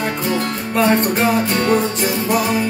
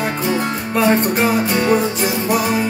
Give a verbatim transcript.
I've forgotten words and wrong.